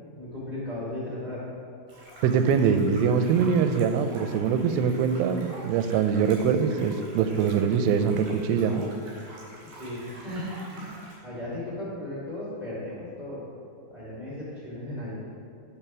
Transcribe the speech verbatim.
Muy complicado de tratar. Pues depende, digamos que en la universidad no, pero según lo que usted me cuenta, de hasta donde yo recuerdo, ustedes- los profesores de ustedes son recuchillados. Sí, allá sí toca perder todos, perdemos todos. Allá no hay excepciones en algo.